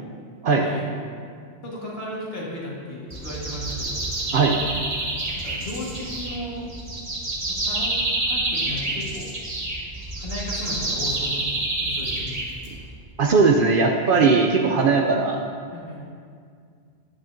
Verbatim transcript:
はい。人と関わる機会が増えたって言われてましたけど、はい。同時のサロン関係に結構華やかそうな人が多そうな印象ですね。あ、そうですね。やっぱり結構華やかな